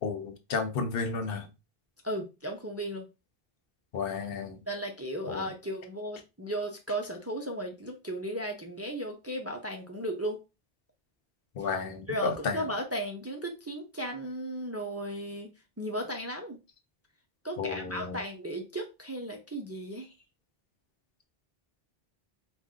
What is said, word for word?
Ồ, trong khuôn viên luôn hả? Ừ, trong khuôn viên luôn. Wow. Nên là kiểu Ồ. uh, trường vô vô coi sở thú xong rồi lúc trường đi ra trường ghé vô cái bảo tàng cũng được luôn. Wow, Rồi bảo cũng có tàng. bảo tàng chứng tích chiến tranh rồi nhiều bảo tàng lắm. Có cả bảo Ồ. tàng địa chất hay là cái gì ấy.